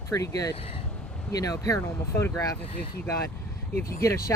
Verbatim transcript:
pretty good, you know, paranormal photograph if, if you got, if you get a shot